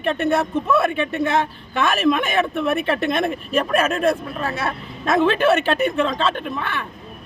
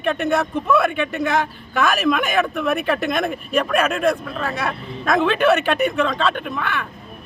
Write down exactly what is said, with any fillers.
கட்டுங்க, குப்பை வரி கட்டுங்க, காலி மலை எடுத்து வரி கட்டுங்க. எனக்கு எப்படி அட்வர்டைஸ் பண்ணுறாங்க? நாங்கள் வீட்டு வரி கட்டியிருக்கிறோம், காட்டட்டுமா?